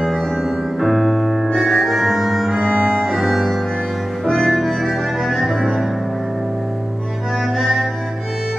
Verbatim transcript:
(no speech)